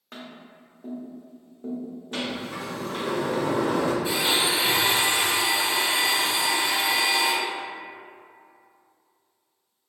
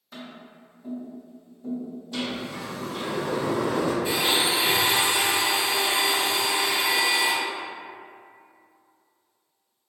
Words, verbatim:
(no speech)